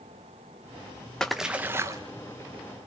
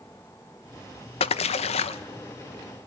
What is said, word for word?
(no speech)